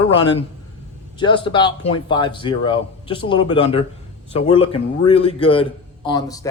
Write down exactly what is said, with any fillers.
We're running just about point five zero, just a little bit under. So we're looking really good on the stack.